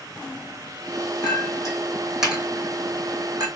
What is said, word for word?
(no speech)